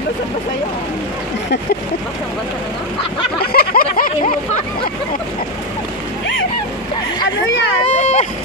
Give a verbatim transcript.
Basa-basa yun. Basa-basa na nga. Basain mo pa. Ano yan?